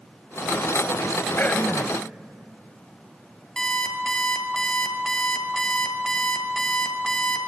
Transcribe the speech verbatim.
(no speech)